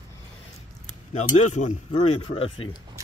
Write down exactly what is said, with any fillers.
Now this one, very impressive.